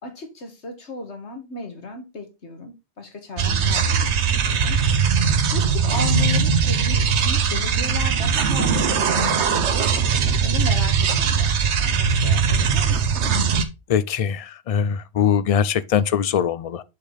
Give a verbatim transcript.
Açıkçası çoğu zaman mecburen bekliyorum. Başka çarem kalmıyor. Bu tip ağrıları çözmek için belediyeler daha bunu merak ediyorum. Peki, eee, bu gerçekten çok zor olmalı.